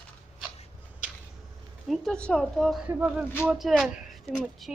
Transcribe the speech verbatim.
No to co, to chyba by było tyle w tym odcinku.